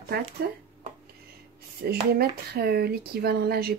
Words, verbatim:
pâte. Je vais mettre euh, l'équivalent là, j'ai